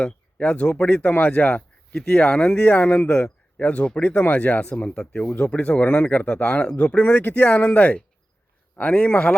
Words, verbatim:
या झोपडीत माझ्या किती आनंदी आनंद या झोपडीत माझ्या, असं म्हणतात ते. झोपडीचं वर्णन करतात. आ झोपडीमध्ये किती आनंद आहे. आणि मला